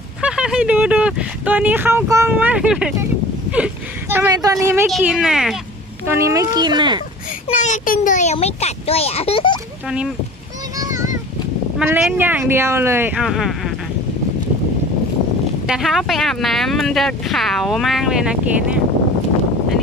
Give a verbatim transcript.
ให้ดูดูตัวนี้เข้ากล้องมากเลยทำไมตัวนี้ไม่กินน่ะตัวนี้ไม่กินน่ะน่าจะกินเลยยังไม่กัดด้วยอ่ะตัวนี้มันเล่นอย่างเดียวเลยอ่าอ่าอ่าแต่ถ้าเอาไปอาบน้ำมันจะขาวมากเลยนะเกสเนี่ย